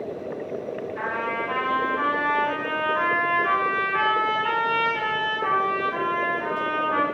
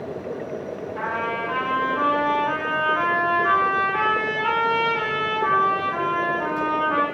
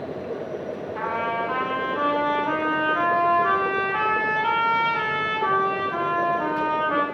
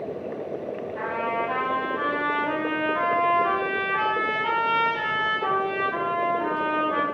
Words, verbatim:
(no speech)